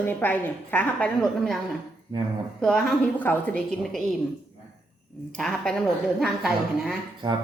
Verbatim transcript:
นี่ไปเนี่ยขาหักไปน้ำรถน้ำยังน่ะแม่ครับเพื่อห้างหิวเขาจะได้กินไม่กระอิ่มขาหักไปน้ำรถเดินทางไกลนะครับ